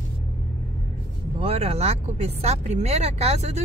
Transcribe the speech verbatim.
Bora lá começar a primeira casa do